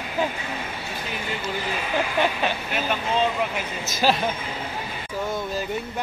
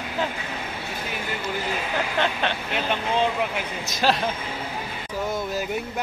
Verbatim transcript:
So we are going back.